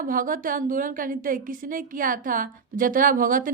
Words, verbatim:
भगत आंदोलन का नृत्य किसने किया था? जतरा भगत